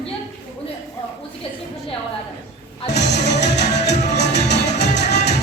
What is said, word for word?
오늘 어, 오지게 술 다시 외워야 돼.